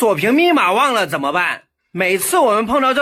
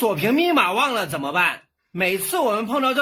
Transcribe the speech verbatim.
锁屏密码忘了怎么办？每次我们碰到这